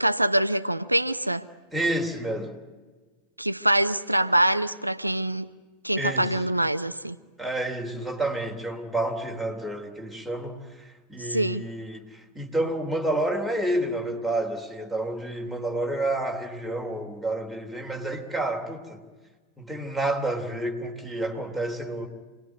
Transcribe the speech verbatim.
Caçador de recompensa? Esse mesmo. Que faz os trabalhos pra quem, quem tá Isso. pagando mais, assim. É isso, exatamente, é um bounty hunter ali que eles chamam. Sim. E então o Mandalorian é ele, na verdade, assim, é da onde Mandalorian é a região, o lugar onde ele vem, mas aí, cara, puta, não tem nada a ver com o que acontece no